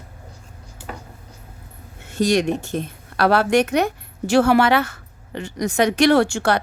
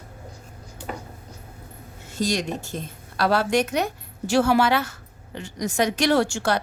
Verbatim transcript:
ये देखिए, अब आप देख रहे हैं जो हमारा सर्किल हो चुका